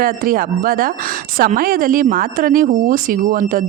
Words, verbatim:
ರಾತ್ರಿ ಹಬ್ಬದ ಸಮಯದಲ್ಲಿ ಮಾತ್ರನೇ ಹೂವು ಸಿಗುವಂಥದ್ದು.